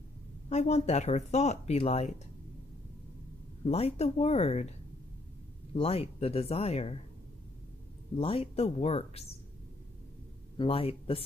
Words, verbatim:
I want that her thought be light. Light the word, light the desire, light the works, light the